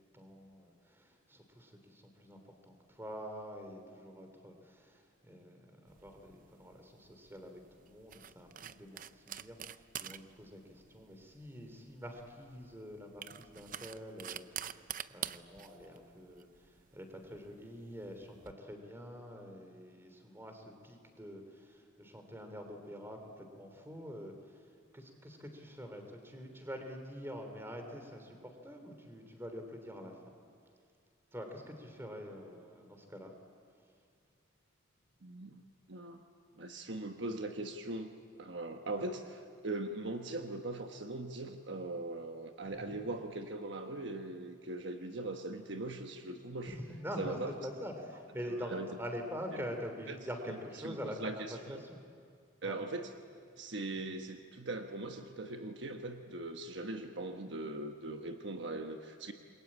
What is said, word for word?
temps, euh, surtout ceux qui sont plus importants que toi, et toujours être, euh, avoir des bonnes relations sociales avec tout le monde, ça implique des bons souvenirs. Et on lui pose la question, mais si, si Marquise, la Marquise d'un tel, euh, bon, elle est un peu, elle n'est pas très jolie, elle chante pas très bien, et souvent elle se pique de, de chanter un air d'opéra complètement faux. Euh, qu'est-ce, qu'est-ce que tu ferais? Toi, tu, tu vas lui dire, mais arrêtez, c'est insupportable, ou tu, tu vas lui applaudir à la fin? Toi, qu'est-ce que tu ferais euh, dans ce cas-là? Bah, si on me pose la question, euh, alors en fait, euh, mentir ne veut pas forcément dire euh, aller, aller voir quelqu'un dans la rue et que j'aille lui dire salut, t'es moche si je le trouve moche. Non, ça non, va pas. C'est pas ça. Mais dans, à l'époque, tu as obligé de dire quelque si chose à la fin de la question. Euh, en fait, c'est, c'est tout à, pour moi, c'est tout à fait ok en fait de, si jamais j'ai pas envie de, de répondre à une, parce que